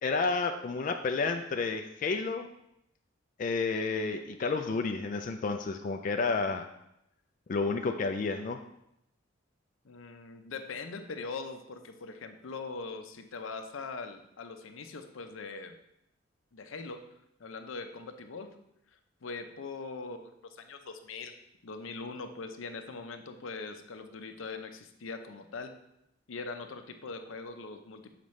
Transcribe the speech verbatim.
Era como una pelea entre Halo eh, y Call of Duty en ese entonces, como que era lo único que había, ¿no? Mm, depende del periodo, porque por ejemplo, si te vas al- a los inicios pues de, de Halo, hablando de Combat Evolved, fue por los años dos mil, dos mil uno, pues y en ese momento pues Call of Duty todavía no existía como tal y eran otro tipo de juegos los multiplayer